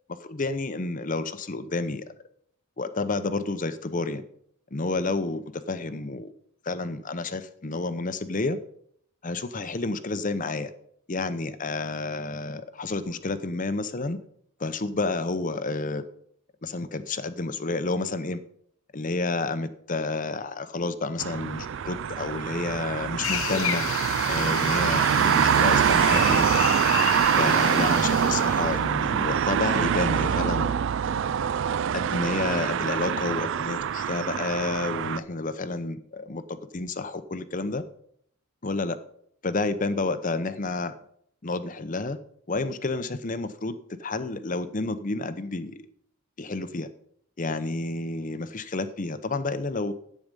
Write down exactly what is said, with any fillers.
المفروض يعني إن لو الشخص اللي قدّامي وقتها بقى ده برضه زي اختبار يعني، إن هو لو متفهم وفعلًا أنا شايف إن هو مناسب ليّا، هاشوف هيحل المشكلة إزاي معايا، يعني آآ حصلت مشكلةٍ ما مثلًا، فهاشوف بقى هو آآ مثلًا ما كانش قد المسؤولية، اللي هو مثلًا إيه، اللي هي قامت آه، خلاص بقى مثلًا مش بترد أو اللي هي مش مهتمة آآ بإن هي عندي مشكلة أصلًا في حياتي، فلأ أنا شايف الصراحة إن وقتها بقى هيبان هي فعلًا قد إن هي قد العلاقة وقد إن هي تخُش فيها بقى وإن إحنا نبقى فعلًا مرتبطين صح وكل الكلام ده والّا لأ. فده هيبان بقى وقتها إن إحنا نقعد نحلّها، وأي مشكلة أنا شايف إن هي المفروض تتحل لو اتنين ناضجين قاعدين بي بيحلّوا فيها، يعني ما فيش خلاف فيها. طبعًا بقى إلا لو